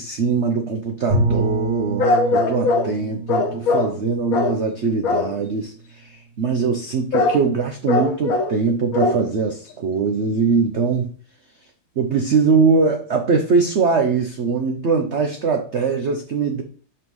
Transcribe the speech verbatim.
em cima do computador, eu estou atento, eu estou fazendo algumas atividades, mas eu sinto que eu gasto muito tempo para fazer as coisas, e então eu preciso aperfeiçoar isso, implantar estratégias que me